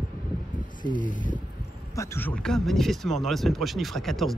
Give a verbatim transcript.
C'est pas toujours le cas, manifestement. Dans la semaine prochaine, il fera quatorze